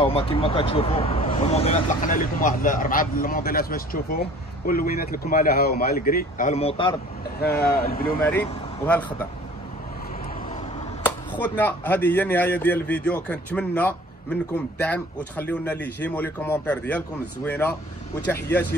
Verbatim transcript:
هما كما كتشوفوا الموديلات لقنا لكم واحد اربعه الموديلات باش تشوفوهم واللوينات لكم على ها هما الكري ها الموطارد ها البلو مارين وها الخضر. خوتنا هذه هي النهايه ديال الفيديو. كنتمنى منكم الدعم وتخليونا لي جيم ولي كومونتير ديالكم الزوينه وتحياتي.